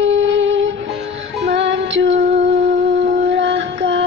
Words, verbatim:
mencuri